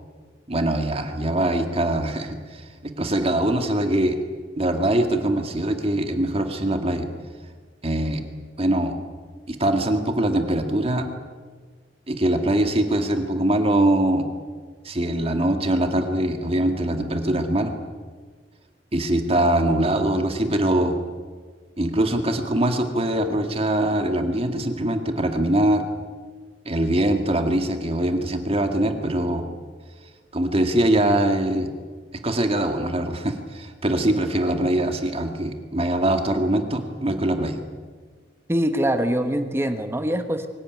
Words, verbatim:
Bueno, ya, ya va y cada, es cosa de cada uno, solo que de verdad yo estoy convencido de que es mejor opción la playa. Eh, bueno, y estaba pensando un poco la temperatura y que la playa sí puede ser un poco malo si en la noche o en la tarde obviamente la temperatura es mala y si está nublado o algo así, pero incluso en casos como esos puede aprovechar el ambiente simplemente para caminar, el viento, la brisa que obviamente siempre va a tener, pero como te decía ya eh, es cosa de cada uno, la verdad. Pero sí, prefiero la playa así, aunque me haya dado este argumento, no es con la playa. Sí, claro, yo, yo entiendo, ¿no? Y es pues